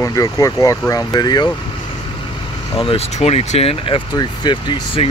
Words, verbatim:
I'm going to do a quick walk around video on this twenty ten F three fifty Singer.